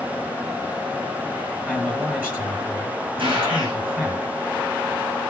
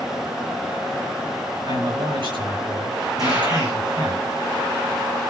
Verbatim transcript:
I am obliged to you for the attorney you found.